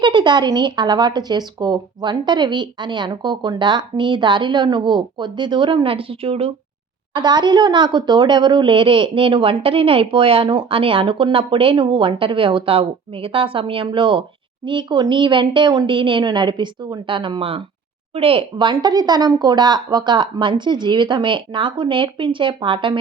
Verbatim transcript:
చీకటి దారిని అలవాటు చేసుకో. ఒంటరివి అని అనుకోకుండా నీ దారిలో నువ్వు కొద్ది దూరం నడిచి చూడు. ఆ దారిలో నాకు తోడెవరూ లేరే, నేను ఒంటరిని అయిపోయాను అని అనుకున్నప్పుడే నువ్వు ఒంటరివి అవుతావు. మిగతా సమయంలో నీకు నీ వెంటే ఉండి నేను నడిపిస్తూ ఉంటానమ్మా. ఇప్పుడే ఒంటరితనం కూడా ఒక మంచి జీవితమే, నాకు నేర్పించే పాఠమే.